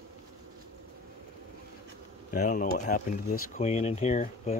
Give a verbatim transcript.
I don't know what happened to this queen in here, but